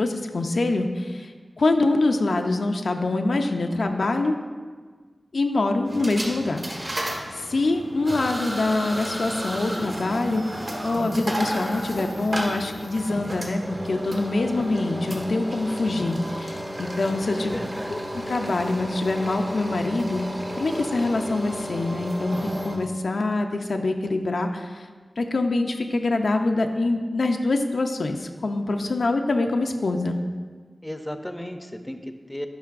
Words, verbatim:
esse conselho, quando um dos lados não está bom, imagina, eu trabalho e moro no mesmo lugar. Se um lado da, da situação, ou o trabalho, ou a vida pessoal não estiver bom, eu acho que desanda, né? Porque eu estou no mesmo ambiente, eu não tenho como fugir. Então, se eu tiver um trabalho, mas estiver mal com meu marido, como é que essa relação vai ser, né? Então, tem que conversar, tem que saber equilibrar para que o ambiente fique agradável da, em, nas duas situações, como profissional e também como esposa. Exatamente, você tem que ter